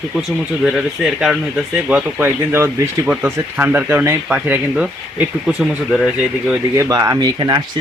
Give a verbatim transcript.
কুচু মুচু ধরে রয়েছে। এর কারণ হইতেছে গত কয়েকদিন যাবত বৃষ্টি পড়তেছে, ঠান্ডার কারণে পাখিরা কিন্তু একটু কুচু মুচু ধরে রয়েছে এদিকে ওইদিকে, বা আমি এখানে আসছি